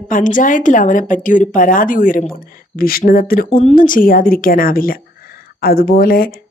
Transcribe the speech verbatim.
പഞ്ചായത്തിൽ അവനെ പറ്റി ഒരു പരാതി ഉയരുമ്പോൾ വിഷ്ണുദത്തിന് ഒന്നും ചെയ്യാതിരിക്കാനാവില്ല. അതുപോലെ